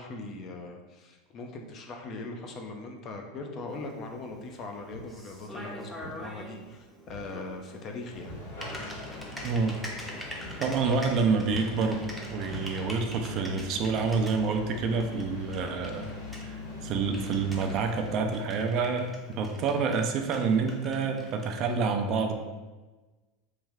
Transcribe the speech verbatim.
لي آه، ممكن تشرح لي ايه اللي حصل لما انت كبرت؟ وهقول لك معلومة لطيفة على رياضة من الرياضات اللي احنا ذكرناها دي آه، في تاريخ يعني. آه. طبعا الواحد لما بيكبر وي- ويدخل في في سوق العمل زي ما قلت كده في ال- في ال- في المدعكة بتاعة الحياة بقى، تضطر آسفا إن أنت تتخلى عن بعض